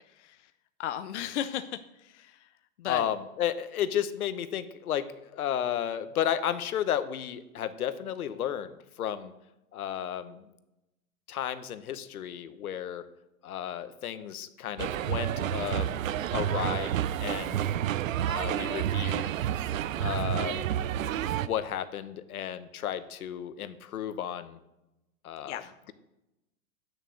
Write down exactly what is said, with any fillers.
Um, but Um, it it just made me think, like, uh but I I'm sure that we have definitely learned from, um, times in history where, uh, things kind of went, um, awry and, uh, we reviewed, uh, what happened and tried to improve on, uh, Yeah. the